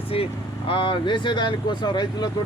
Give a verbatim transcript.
వేసేదానికోసం రైతులతో